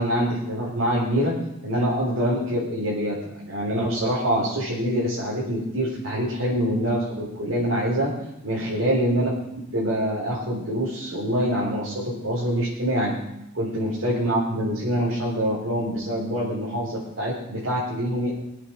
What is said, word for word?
أنا عندي اختلافات معاها كبيرة، إن أنا أقدر أنكر إيجابياتها، يعني أنا بصراحة السوشيال ميديا ساعدتني كتير في تحقيق حلمي وإن أنا أدخل الكلية اللي أنا عايزها، من خلال إن أنا كنت باخد دروس أونلاين على منصات التواصل الاجتماعي. كنت مشترك مع مدرسين أنا مش هقدر أروح لهم بسبب بعد المحافظة بتاعت بتاعتي ليهم